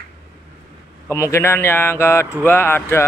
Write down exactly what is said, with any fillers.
Kemungkinan yang kedua ada